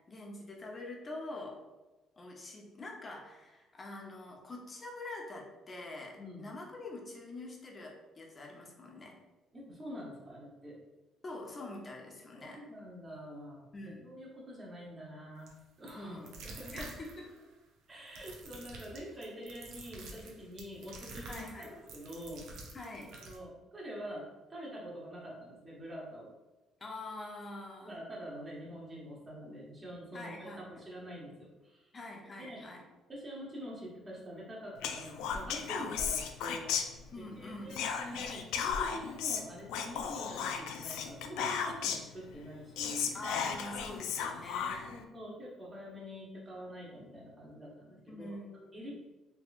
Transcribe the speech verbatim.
現地で食べると美味しい。なんかあのこっちのブラータっうてん。生クリーム注入してるやつありますもんね。やっぱそうなんですか、あれって。そう、そうみたいですよね。そうなんだ。じゃあ、そううん。いうことじゃないんだな。うん。そう、なんか前回イタリアに行った時に夫と一緒に行ったんですはいはい。けど、はい。あの、彼は食べたことがなかったんですね、ブラータを。まあ、たあだのね、日本人のおっさんなんで、知らん、そあ、んなはいはい。名も知らないんですよ。はいはいはで、い。私はもちろん知ってたし食べたかったから、まあ、Want 食べ to てみ know a たらって、secret? うんうで、ん。There 全然、are あ many の、イタリアのあ times れって when 日本 all じゃな I い can から、think 調理器具も about 作ってないし、is ああ、そ murdering うですよね。someone. そう、結構早めに行って買わないとみたいな感じだったんですけど、うん。ギリ